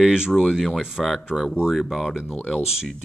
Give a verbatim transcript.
A is really the only factor I worry about in the L C D.